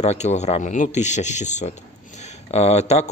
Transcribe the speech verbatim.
про кілограми, ну тисяча шістсот. Також